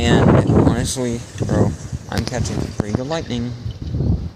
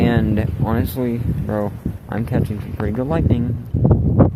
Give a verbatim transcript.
And honestly, bro, I'm catching pretty good lightning.